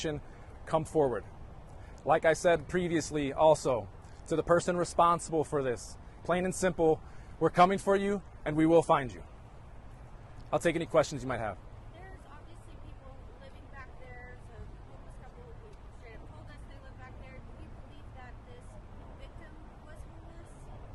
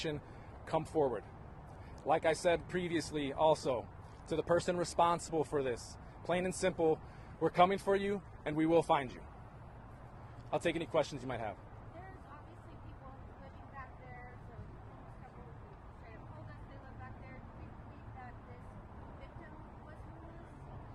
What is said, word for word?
come forward. Like I said previously also, to the person responsible for this, plain and simple, we're coming for you and we will find you. I'll take any questions you might have.